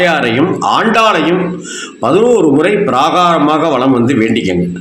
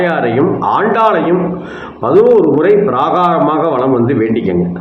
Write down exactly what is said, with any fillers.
யாரையும் ஆண்டாளையும் பதினோரு முறை பிராகாரமாக வலம் வந்து வேண்டிக்கங்க.